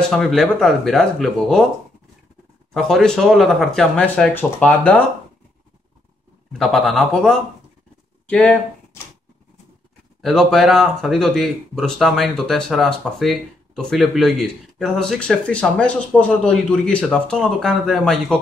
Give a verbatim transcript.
να μην βλέπετε, αλλά δεν πειράζει, βλέπω εγώ. Θα χωρίσω όλα τα χαρτιά μέσα έξω πάντα. Με τα πατανάποδα. Και εδώ πέρα θα δείτε ότι μπροστά μένει το τέσσερα σπαθί, το φύλλο επιλογής. Και θα σας δείξω ευθύς αμέσως πώς θα το λειτουργήσετε αυτό, να το κάνετε μαγικό.